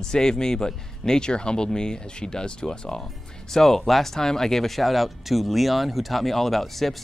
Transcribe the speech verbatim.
save me, but nature humbled me as she does to us all. So last time I gave a shout out to Leon, who taught me all about S I Ps.